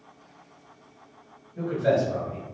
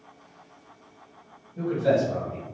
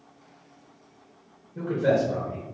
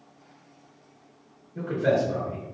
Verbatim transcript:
Eu confess, Bobby,